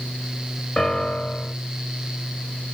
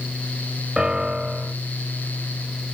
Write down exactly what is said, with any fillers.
(no speech)